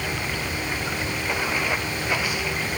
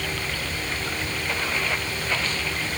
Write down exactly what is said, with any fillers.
(no speech)